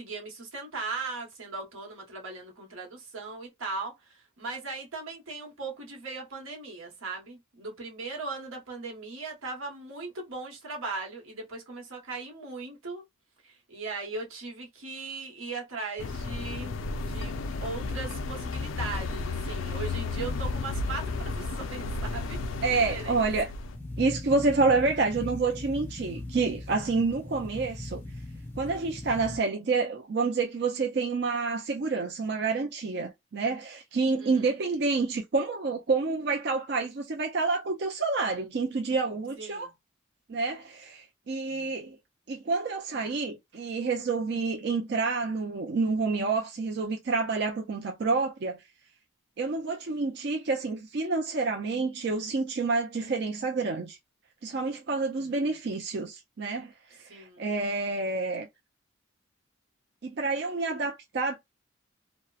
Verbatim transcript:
conseguia me sustentar, sendo autônoma, trabalhando com tradução e tal. Mas aí também tem um pouco de veio a pandemia, sabe? No primeiro ano da pandemia tava muito bom de trabalho e depois começou a cair muito. E aí eu tive que ir atrás de, de outras possibilidades, assim. Hoje em dia eu tô com umas quatro profissões, sabe? É, olha, isso que você falou é verdade, eu não vou te mentir. Que, assim, no começo, quando a gente está na C L T, vamos dizer que você tem uma segurança, uma garantia, né? Que in- Uhum. independente como, como vai estar o país, você vai estar lá com o teu salário, quinto dia útil, Sim. né? E, e quando eu saí e resolvi entrar no, no home office, resolvi trabalhar por conta própria, eu não vou te mentir que, assim, financeiramente eu senti uma diferença grande, principalmente por causa dos benefícios, né? Sim. É, E para eu me adaptar